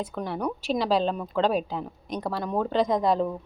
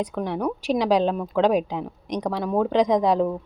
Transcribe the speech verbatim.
వేసుకున్నాను, చిన్న బెల్లం ముక్క కూడా పెట్టాను. ఇంకా మన మూడు ప్రసాదాలు